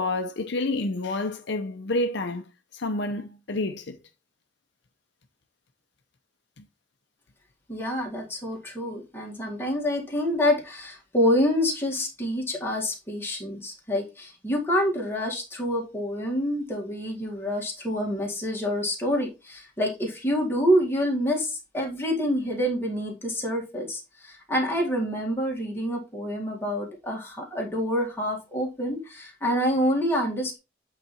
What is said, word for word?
because it really involves every time someone reads it. Yeah, that's so true. And sometimes I think that poems just teach us patience. Like, you can't rush through a poem the way you rush through a message or a story. Like, if you do, you'll miss everything hidden beneath the surface. And I remember reading a poem about a, ha- a door half open, and I only understood